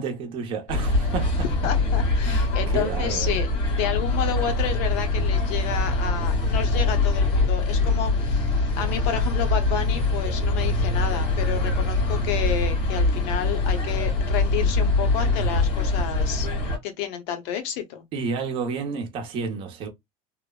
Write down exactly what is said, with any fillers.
de que tuya. Entonces sí, de algún modo u otro es verdad que les llega a, nos llega a todo el mundo. Es como, a mí por ejemplo Bad Bunny pues no me dice nada, pero reconozco que, que al final hay que rendirse un poco ante las cosas que tienen tanto éxito. Y algo bien está haciéndose.